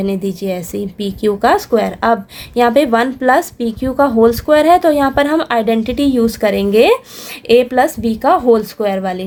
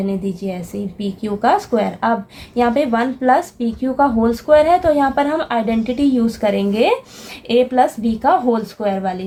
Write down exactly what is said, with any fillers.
रहने दीजिए ऐसे ही पी क्यू का स्क्वायर। अब यहाँ पे वन प्लस पी क्यू का होल स्क्वायर है तो यहाँ पर हम आइडेंटिटी यूज़ करेंगे ए प्लस बी का होल स्क्वायर वाली।